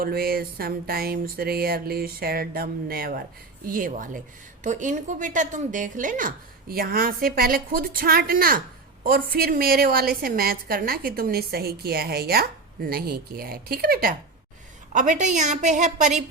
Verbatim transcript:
Always, sometimes, rarely, seldom, never, ये वाले। तो इनको बेटा तुम देख लेना, यहाँ से पहले खुद छांटना और फिर मेरे वाले से मैच करना कि तुमने सही किया है या नहीं किया है। ठीक है बेटा। अब बेटा यहाँ पे है परिपथ